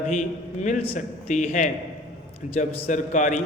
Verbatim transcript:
भी मिल सकती है। जब सरकारी